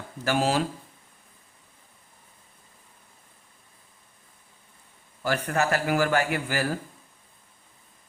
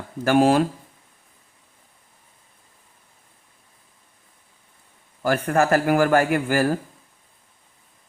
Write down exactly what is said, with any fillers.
the moon, और इसके साथ हेल्पिंग वर्ब आएगी will,